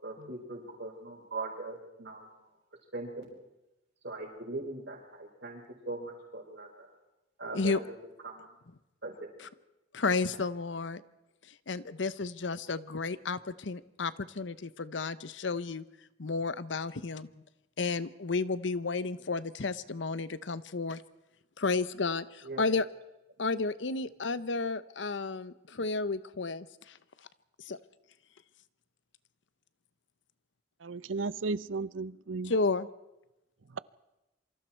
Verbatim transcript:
for people who have no God uh, now strengthen me. So I believe in that. I thank you so much for uh, you. Praise the Lord. And this is just a great opportunity opportunity for God to show you more about him. And we will be waiting for the testimony to come forth. Praise God. Yes. Are there are there any other um, prayer requests? So, can I say something, please? Sure.